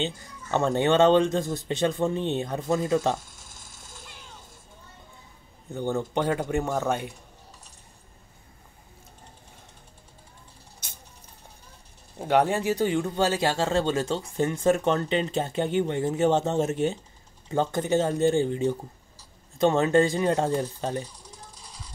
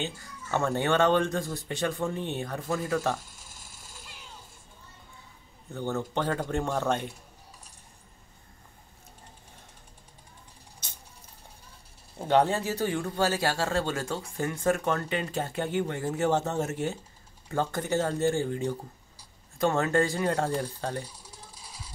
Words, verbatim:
आमा नहीं हो रहा बोलते तो स्पेशल फोन नहीं, हर फोन हिट होता। लोगों ने ऊपर से टपरी मार रहा है। गालियां दिए तो यूट्यूब वाले क्या कर रहे हैं बोले तो सेंसर कंटेंट क्या क्या की बैगन के बातें करके ब्लॉक करके डाल दे रहे वीडियो को, तो मोनेटाइजेशन ही हटा दे रहे साले।